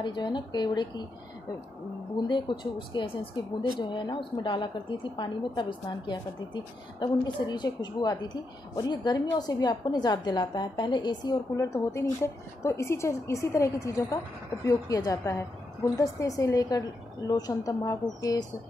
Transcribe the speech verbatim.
जो है ना केवड़े की बूंदे, कुछ उसके एसेंस की बूंदे जो है ना उसमें डाला करती थी पानी में, तब स्नान किया करती थी, तब उनके शरीर से खुशबू आती थी। और ये गर्मियों से भी आपको निजात दिलाता है। पहले एसी और कूलर तो होते नहीं थे, तो इसी इसी तरह की चीज़ों का उपयोग किया जाता है। गुलदस्ते से लेकर लोशन, तंबाकू, केस,